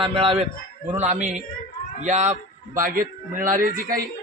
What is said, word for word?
मिळावेत म्हणून आम्ही या बागेत मिळणारे जी काही